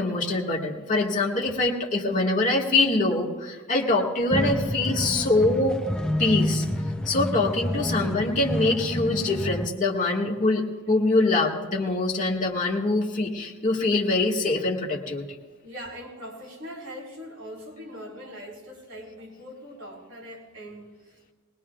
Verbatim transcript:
emotional burden. For example, if i if whenever I feel low, I'll talk to you and I feel so peace. So talking to someone can make huge difference, the one who whom you love the most and the one who fe- you feel very safe and protected with. Yeah, and professional help should also be normalized, just like we go to doctor a- and